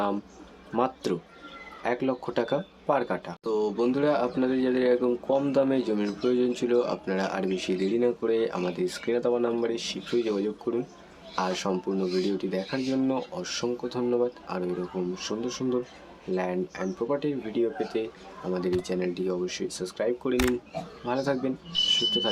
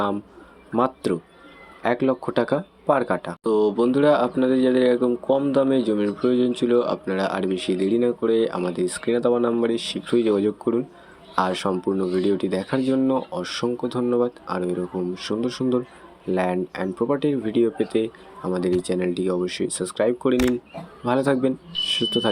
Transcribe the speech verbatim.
দাম মাত্র এক লক্ষ টাকা পার কাঠা। তো বন্ধুরা, আপনাদের যাদের একদম কম দামে জমির প্রয়োজন ছিল, আপনারা আর বেশি দেরি না করে আমাদের স্ক্রিনে দেওয়া নাম্বারে শীঘ্রই যোগাযোগ করুন। আর সম্পূর্ণ ভিডিওটি দেখার জন্য অসংখ্য ধন্যবাদ। আর এরকম সুন্দর সুন্দর ল্যান্ড অ্যান্ড প্রপার্টির ভিডিও পেতে আমাদের এই চ্যানেলটি অবশ্যই সাবস্ক্রাইব করে নিন। ভালো থাকবেন, সুস্থ থাকবেন।